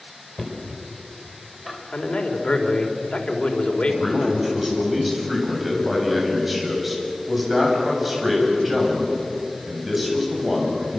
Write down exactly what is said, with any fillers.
On the night of the burglary, Doctor Wood was away from home. which was the least frequented by the enemy's ships, was that of the Strait of Magellan, and this was the one